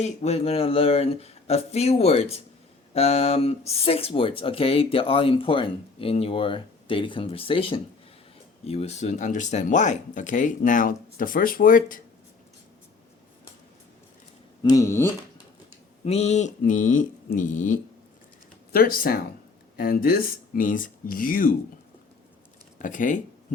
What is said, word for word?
we're going to learn a few words, um, six words, okay? They're all important in your daily conversation. You will soon understand why, okay? Now, the first word, 你, 你, 你, 你. Third sound, and this means you, okay?